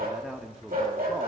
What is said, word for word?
let out into a ball.